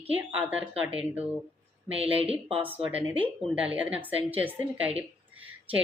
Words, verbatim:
కి Aadhaar card and mail ID password అనేది ఉండాలి. అది నాకు సెండ్ చేస్తే మీకు ఐడి